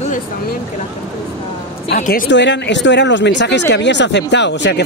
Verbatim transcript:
También, que la gente está... Sí, ah, que esto eran, esto eran los mensajes que habías aceptado, o sea que